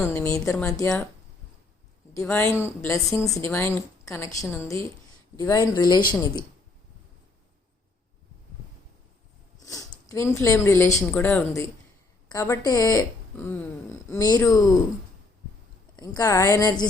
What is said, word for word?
ఉంది మీ ఇద్దరి మధ్య. డివైన్ బ్లెస్సింగ్స్, డివైన్ కనెక్షన్ ఉంది, డివైన్ రిలేషన్ ఇది. ట్విన్ ఫ్లేమ్ రిలేషన్ కూడా ఉంది. కాబట్టి మీరు ఇంకా ఆ ఎనర్జీ